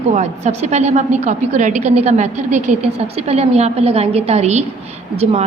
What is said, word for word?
तो आज सबसे पहले हम अपनी कॉपी को रेडी करने का मेथड देख लेते हैं। सबसे पहले हम यहाँ पर लगाएंगे तारीख, जमात